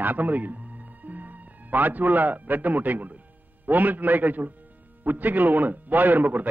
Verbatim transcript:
ഞാൻ സമ്മതിക്കില്ല. പാച്ചുള്ള ബ്രെഡും മുട്ടയും കൊണ്ടുവരും. ഓംലെറ്റ് ഉണ്ടായി കഴിച്ചോളൂ. ഉച്ചയ്ക്കുള്ള ഊണ് ബോയ് വരുമ്പോ കൊടുത്ത